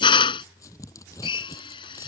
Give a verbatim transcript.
(no speech)